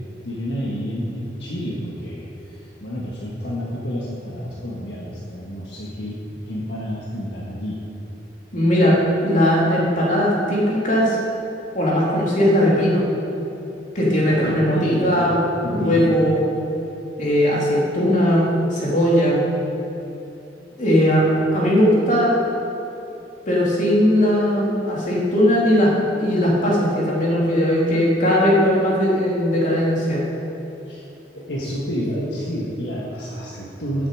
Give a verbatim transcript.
Divinein Chile, porque bueno, yo soy un fanático de las empanadas colombianas. No sé qué, qué empanadas tendrán allí. Mira, las empanadas típicas o la más conocida es la de pino, que tiene carne molida, huevo, eh, aceituna, cebolla. Eh, a, a mí me gusta, pero sin la aceituna ni las, y las pasas, que también olvidé, que cada vez voy más de, de, de carencia. Eso te iba a decir, las aceitunas